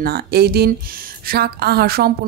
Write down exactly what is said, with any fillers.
না। এই দিন শাক আহার সম্পূর্ণ